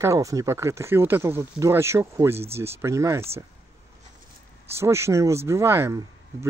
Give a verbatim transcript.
коров непокрытых. И вот этот вот дурачок ходит здесь, понимаете? Срочно его сбиваем.